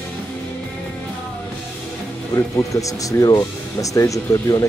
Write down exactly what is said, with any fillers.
Prvi put kad sam svirao na stage-u, to je bio neki